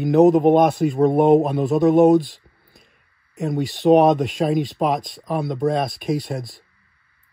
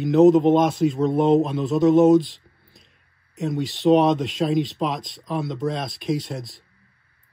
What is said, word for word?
We know the velocities were low on those other loads, and we saw the shiny spots on the brass case heads.